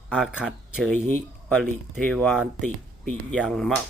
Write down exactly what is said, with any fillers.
อาคัตเฉยหิปริเทวานติปิยังมะ